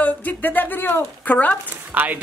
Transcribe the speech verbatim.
Did, did that video corrupt? I